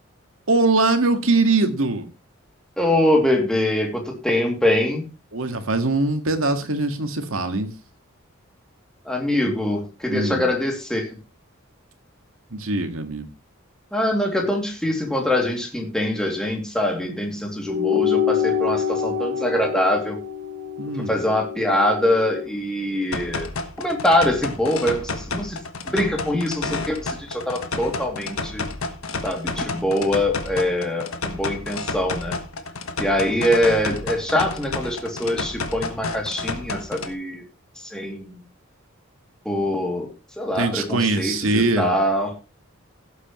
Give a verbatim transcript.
Olá, meu querido! Ô, bebê, quanto tempo, hein? Pô, já faz um pedaço que a gente não se fala, hein? Amigo, queria te Hum, agradecer. diga, amigo. Ah, não, que é tão difícil encontrar gente que entende a gente, sabe? Entende o senso de humor. Hoje eu passei por uma situação tão desagradável. Fui fazer Hum, uma piada e comentário assim, bobo. Aí você não se brinca com isso, não sei o quê. Você, gente, eu tava totalmente, sabe, de boa, é, com boa intenção, né? E aí é, é chato, né, quando as pessoas te põem numa caixinha, sabe, sem por, sei lá, sem te preconceitos e conhecer. tal.